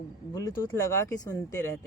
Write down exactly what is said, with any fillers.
Bluetooth लगा के सुनते रहते।